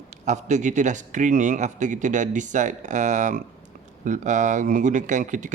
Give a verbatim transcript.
after kita dah screening, after kita dah decide uh, uh, menggunakan critical